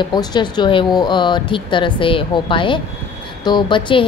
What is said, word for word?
Postures जो है वो ठीक तरह से हो पाए। तो बच्चे